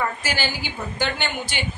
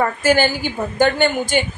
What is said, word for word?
भागते रहने की भगदड़ ने मुझे